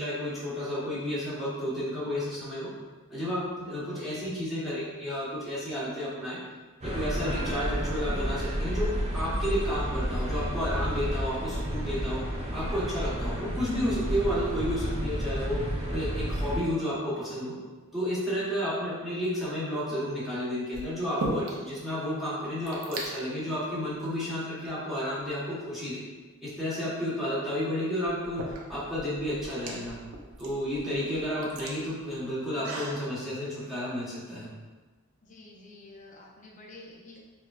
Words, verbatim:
चाहे कोई छोटा सा कोई भी ऐसा वक्त हो, दिन का कोई ऐसा समय हो जब आप कुछ ऐसी चीज़ें करें या कुछ ऐसी आदतें अपनाएं या कोई ऐसा रिचार्ज रिचुअल आप बना सकते हैं जो आपके लिए काम करता हो, जो आपको आराम देता हो, आपको सुकून देता हो, आपको अच्छा लगता हो। कुछ भी हो सकती है वो आदत, कोई भी हो सकती है, चाहे वो एक हॉबी हो जो आपको पसंद हो। तो इस तरह का आपने अपने लिए एक समय ब्लॉक जरूर निकालें दिन के अंदर जो आपको, जिसमें आप वो काम करें जो आपको अच्छा लगे, जो आपके मन को भी शांत रखे, आपको आराम दे, आपको खुशी दे। इस तरह से आपकी उत्पादकता भी बढ़ेगी और आपको आपका दिन भी अच्छा रहेगा। तो ये तरीके अगर आप अपनाएंगे तो बिल्कुल आपको उन समस्या से छुटकारा मिल सकता है। जी, जी, अ, आपने बड़े ही